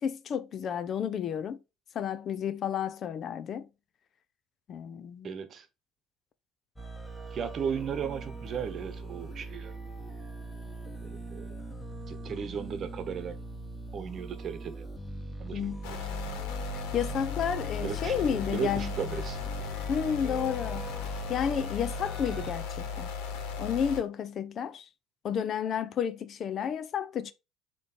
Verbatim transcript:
Sesi çok güzeldi, onu biliyorum. Sanat müziği falan söylerdi. Ee, Evet. Tiyatro oyunları ama çok güzel. Evet, o şeyler. Te- Televizyonda da kabareler oynuyordu T R T'de. Yanlış mı? Yasaklar e, Böyle şey kuş, miydi? böyle Yani kuş kabaresi. hmm, doğru. Yani yasak mıydı gerçekten? O neydi o kasetler? O dönemler politik şeyler yasaktı.